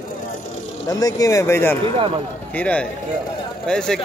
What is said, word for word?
धंधे किवें भाईजान? खीरा है। पैसे